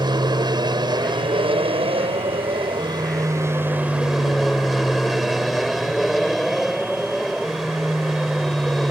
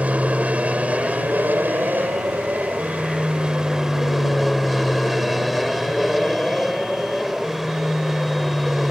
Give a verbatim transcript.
(no speech)